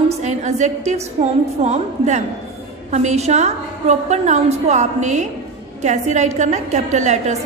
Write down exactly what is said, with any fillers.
and adjectives formed from them. हमेशा proper nouns को आपने कैसे राइट करना है, कैपिटल लेटर्स